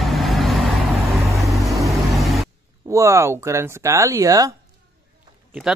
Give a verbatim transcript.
Wow, keren sekali ya. Kita